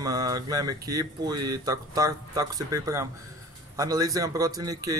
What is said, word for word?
Gledam ekipu i tako, tako, tako se pripremam. Analiziram protivnike